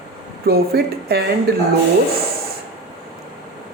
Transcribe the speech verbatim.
profit and loss